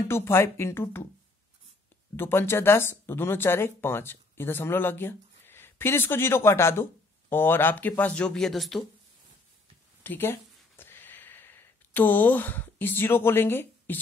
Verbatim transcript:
Into five into two, दो पंचा दस, दो दूनो चार एक पांच, ये दशमलव लग गया। फिर इसको जीरो को हटा दो और आपके पास जो भी है दोस्तों, ठीक है, तो इस जीरो को लेंगे,